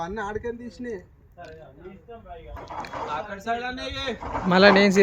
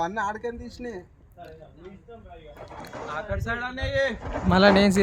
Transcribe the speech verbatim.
అన్న ఆడకని తీసినే అక్కడ సైడ్ అనే మళ్ళా నేను